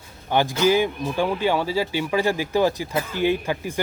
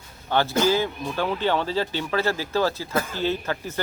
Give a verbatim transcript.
আজকে মোটামুটি আমাদের যা টেম্পারেচার দেখতে পাচ্ছি থার্টি এইট থার্টি সেভেন